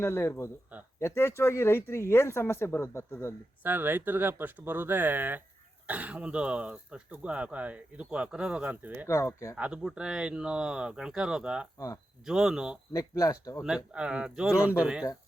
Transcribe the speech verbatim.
ನಲ್ಲೇ ಇರ್ಬೋದು. ಯಥೇಚ್ಛವಾಗಿ ರೈತರಿಗೆ ಏನ್ ಸಮಸ್ಯೆ ಬರೋದು ಭತ್ತದಲ್ಲಿ ಸರ್? ರೈತರಿಗೆ ಫಸ್ಟ್ ಬರೋದೇ ಒಂದು ಫಸ್ಟ್ ಇದು ಕರ ರೋಗ ಅಂತೀವಿ, ಅದು ಬಿಟ್ರೆ ಇನ್ನು ಗಣಕ ರೋಗ, ಜೋನು, ನೆಕ್ ಬ್ಲಾಸ್ಟ್, ಜೋನ್ ಬರುತ್ತೆ,